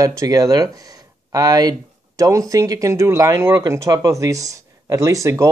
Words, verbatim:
together. I don't think you can do line work on top of these, at least the gold